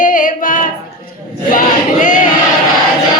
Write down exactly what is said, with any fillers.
वाले